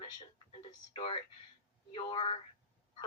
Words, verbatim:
mission and distort your